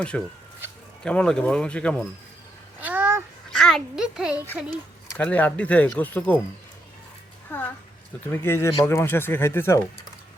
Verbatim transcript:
মাংস কেমন লাগে? বড় মাংস কেমন? আড্ডি থাকে খালি খালি আড্ডি থাকে, গোস্ত কম। হ্যাঁ, তো তুমি কি এই যে বগের মাংস আজকে খাইতে চাও?